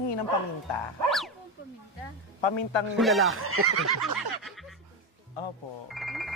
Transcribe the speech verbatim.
Hingi ng paminta. Paminta? Pamintang lalaki. Opo.